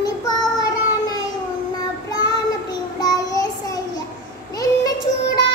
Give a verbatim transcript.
నిపోవరానై ఉన్న ప్రాణ ప్రియుడా యేసయ్య నిన్ను చూడ